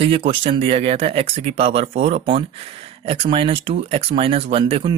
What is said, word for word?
तो ये क्वेश्चन दिया गया था एक्स की power four upon x minus two x minus one. देखो